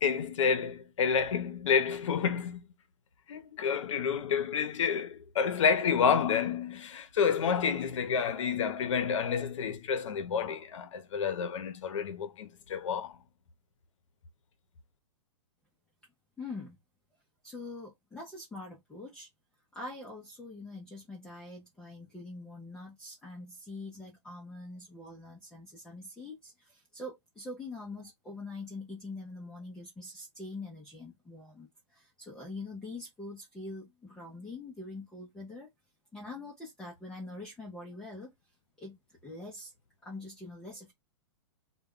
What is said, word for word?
Instead, I like let foods come to room temperature or slightly warm then. So small changes like uh, these uh, prevent unnecessary stress on the body uh, as well as uh, when it's already working to stay warm. Hmm. So that's a smart approach. I also, you know, adjust my diet by including more nuts and seeds like almonds, walnuts, and sesame seeds. So soaking almonds overnight and eating them in the morning gives me sustained energy and warmth. So uh, you know, these foods feel grounding during cold weather, and I've noticed that when I nourish my body well, it less. I'm just you know less